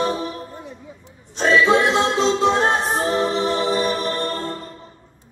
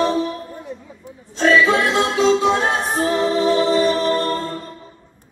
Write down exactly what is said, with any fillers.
Recuerdo tu corazón.